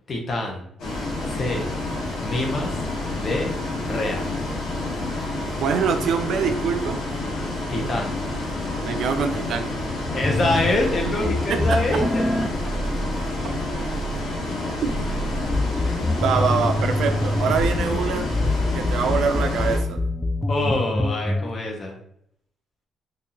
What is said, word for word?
Titán. C. Mimas. D. Rea. ¿Cuál es la opción B, disculpa? Titán. Me quedo con Titán. Esa es, es lógica, esa es. Va, va, va, perfecto. Ahora viene una que te va a volar la cabeza. Oh, a ver, ¿cómo es esa?